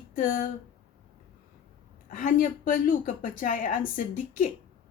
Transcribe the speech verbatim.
kita hanya perlu kepercayaan sedikit